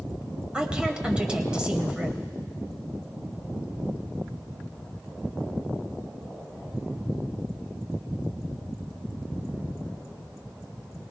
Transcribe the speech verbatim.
I can't undertake to see you through.